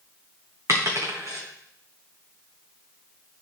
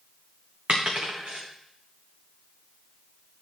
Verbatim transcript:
(no speech)